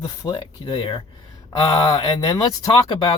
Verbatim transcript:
the flick there. Uh, and then let's talk about